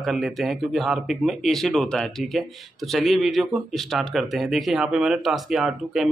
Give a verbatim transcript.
कर लेते हैं क्योंकि हार्पिक में एसिड होता है। ठीक है, तो चलिए वीडियो को स्टार्ट करते हैं। देखिए यहाँ पे मैंने टास्की आर टू